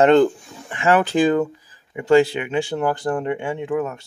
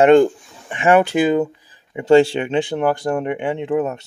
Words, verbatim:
How to, how to replace your ignition lock cylinder and your door lock cylinder.